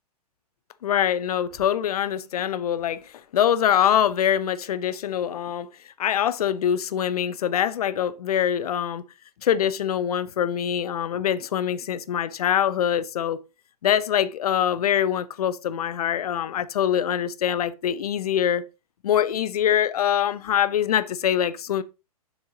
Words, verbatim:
Right, no, totally understandable. Like those are all very much traditional. Um, I also do swimming, so that's like a very um traditional one for me. Um, I've been swimming since my childhood, so that's like uh very one close to my heart. Um, I totally understand like the easier, more easier um hobbies. Not to say like swim.